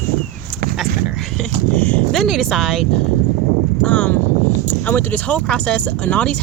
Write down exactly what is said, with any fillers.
That's better. Then they decide, um, I went through this whole process and all these